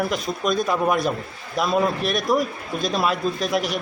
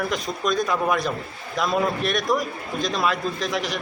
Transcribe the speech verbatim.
Shoot করে দিই, তারপর বাড়ি যাবো। আমি বললাম কে রে তুই, তুই যদি মাছ দুধতে থাকে সে